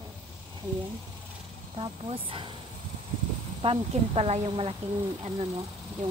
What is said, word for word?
Ayan. Tapos pumpkin pala yung malaking ano no, yung